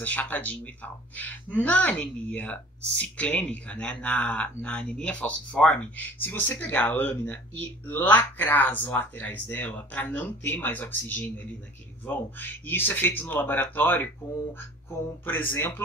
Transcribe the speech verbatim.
achatadinho e tal. Na anemia ciclêmica, né, na, na anemia falciforme, se você pegar a lâmina e lacrar as laterais dela para não ter mais oxigênio ali naquele vão, e isso é feito no laboratório com, com por exemplo,